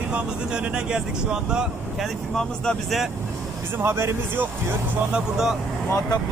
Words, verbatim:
Firmamızın önüne geldik şu anda. Kendi firmamız da bize bizim haberimiz yok diyor. Şu anda burada muhatap